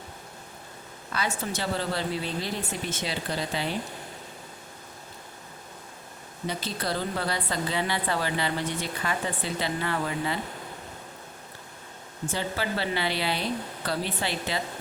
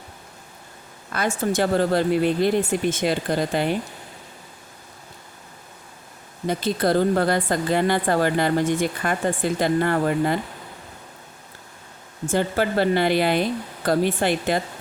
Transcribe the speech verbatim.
आज तुमच्याबरोबर मी वेगळी रेसिपी शेअर करत आहे। नक्की करून बघा, सगळ्यांनाच आवडणार, म्हणजे जे खात असेल त्यांना आवडणार। झटपट बनणारी आहे, कमी साहित्यात